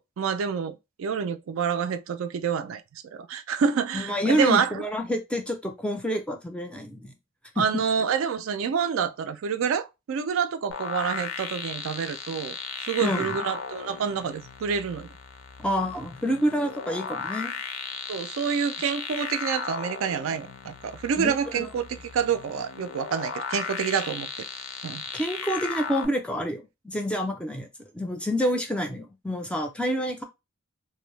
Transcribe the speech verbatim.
ま、でも、夜に小腹が減った時ではないね、それは。ん、ま、ま、でも、夜に小あ腹減ってちょっとコーンフレークは食べれないよね。あの、え、でもさ、日本だったらフルグラ？フルグラとか小腹減った時に食べると、すごいフルうん。グラってお腹ん中で膨れるのよ。ああ、フルグラとかいいかもね。そう、そういう健康的なやつアメリカにはないの。なんか、フルグラが健フルグラ康的かどうかはよくわかんないけど、健康的だと思ってる。うん。健康的なコーンフレークはあるよ。全然甘くないやつ。でも全然美味しくないのよ。もうさ、大量にか